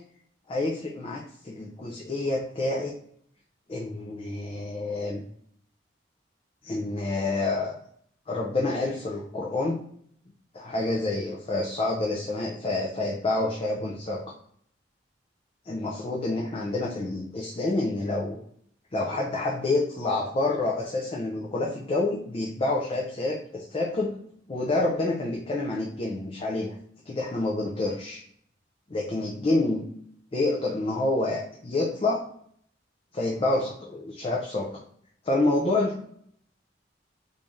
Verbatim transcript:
هيفرق معاك في الجزئيه بتاعت ان ان ربنا قال في القرآن حاجه زي فيصعد للسماء فيتبعه شهاب ثاقب. المفروض ان احنا عندنا في الاسلام ان لو لو حد حب يطلع بره اساسا الغلاف الجوي بيتبعه شهاب ثاقب، وده ربنا كان بيتكلم عن الجن مش علينا، كده احنا ما بنطيرش، لكن الجن بيقدر ان هو يطلع فيتبعه شهاب ثاقب. فالموضوع